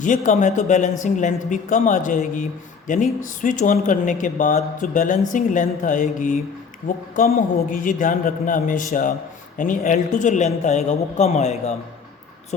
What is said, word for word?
ये कम है तो बैलेंसिंग लेंथ भी कम आ जाएगी, यानी स्विच ऑन करने के बाद जो बैलेंसिंग लेंथ आएगी वो कम होगी, ये ध्यान रखना हमेशा, यानी एल टू जो लेंथ आएगा वो कम आएगा। सो